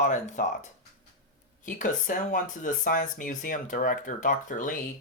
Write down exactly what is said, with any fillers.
and thought. He could send one to the Science Museum director Doctor Lee